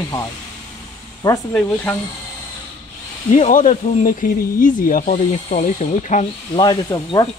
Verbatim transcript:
hard. Firstly, we can, in order to make it easier for the installation, we can light the work